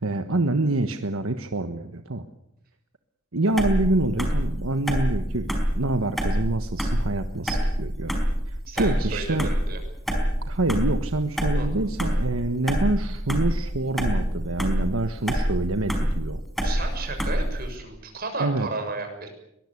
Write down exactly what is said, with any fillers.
Ee, annen niye hiç beni arayıp sormuyor diyor. Tamam. Yarın bir gün oluyor. Annem diyor ki ne haber kızım, nasılsın, hayat nasıl gidiyor diyor. Diyor ki işte hayır yok sen söylediysen e, neden şunu sormadı veya neden şunu söylemedi diyor. Sen şaka yapıyorsun. Bu kadar evet. Paranoyak bir